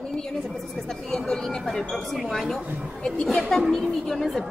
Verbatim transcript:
Mil millones de pesos que está pidiendo el I N E para el próximo año, etiqueta mil millones de pesos.